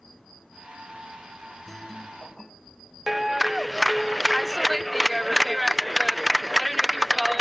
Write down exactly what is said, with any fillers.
I still like the uh, rotation. I don't know if you would call it